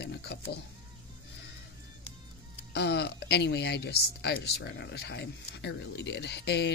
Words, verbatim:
and a couple. Uh, anyway, I just, I just ran out of time. I really did. And